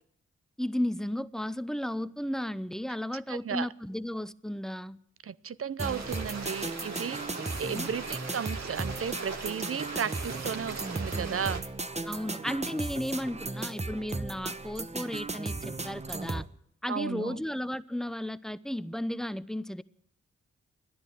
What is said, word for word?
ఇది నిజంగా పాసిబుల్ అవుతుందా అండి? ఖచ్చితంగా. అలవాటవుతున్న కొద్దిగా వస్తుందా? ఖచ్చితంగా అవుతుందండి. ఇది ఎవ్రీథింగ్ కమ్స్ అంటే ప్రతీదీ ప్రాక్టీస్‌తోనే వస్తుంది కదా! అవును. అంటే నేనేమంటున్నా, ఇప్పుడు మీరు నా నాలుగు, నాలుగు, ఎనిమిది అనేది చెప్పారు కదా! అది అవును. రోజు అలవాటున్న వాళ్ళకైతే ఇబ్బందిగా అనిపించదు.